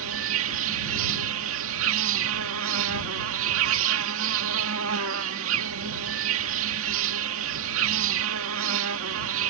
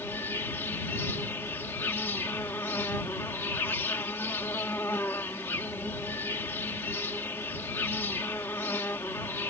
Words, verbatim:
(no speech)